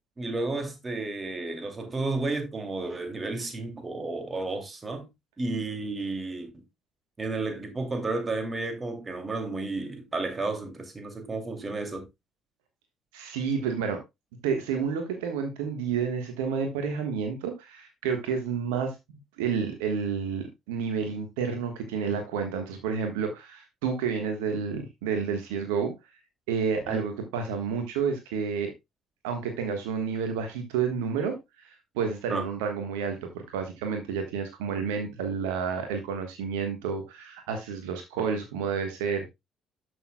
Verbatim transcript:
Y luego, este, los otros dos güeyes como de nivel cinco o dos, ¿no? Y en el equipo contrario también veía como que números muy alejados entre sí, no sé cómo funciona eso. Sí, pues bueno, te- según lo que tengo entendido en ese tema de emparejamiento, creo que es más el, el nivel interno que tiene la cuenta. Entonces, por ejemplo, tú que vienes del, del, del C S G O, eh, algo que pasa mucho es que aunque tengas un nivel bajito de número, puedes estar en Ah, un rango muy alto, porque básicamente ya tienes como el mental, la- el conocimiento, haces los calls como debe ser.